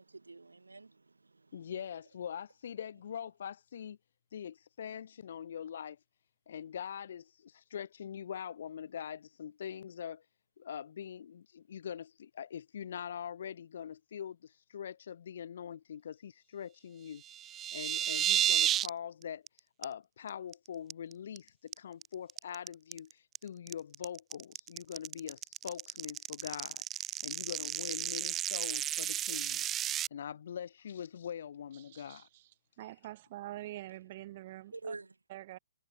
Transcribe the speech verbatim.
to do. Amen. Yes. Well, I see that growth. I see the expansion on your life. And God is stretching you out, woman of God. Some things are uh, being, you're going to, if you're not already, going to feel the stretch of the anointing, because he's stretching you. And, and he's going to cause that uh, powerful release to come forth out of you through your vocals. You're going to be a spokesman for God. And you're going to win many souls for the kingdom. And I bless you as well, woman of God. Hi, Apostle Valerie and everybody in the room. Oh, there we go.